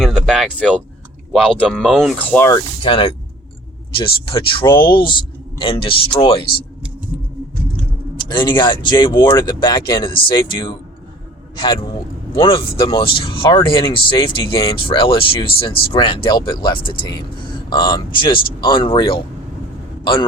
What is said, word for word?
into the backfield while Damone Clark kind of just patrols and destroys. And then you got Jay Ward at the back end of the safety, who had one of the most hard-hitting safety games for L S U since Grant Delpit left the team. Um, just unreal. Unreal.